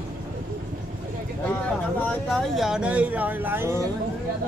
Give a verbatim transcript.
Tới giờ đi rồi lại